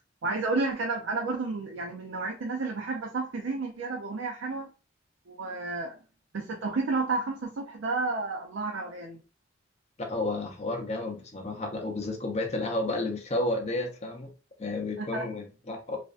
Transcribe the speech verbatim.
وعايزة أقول لك أنا أنا برضه من يعني من نوعية الناس اللي باحب أصفّي ذهني كده بأغنية حلوة، و بس التوقيت اللي هو بتاع خمسة الصبح ده الله على الروقان. لأ هو حوار جامد بصراحة، لأ وبالذات كوباية القهوة بقى اللي بتفوّق ديّة فاهمة، آآ بيكون لأ حوار.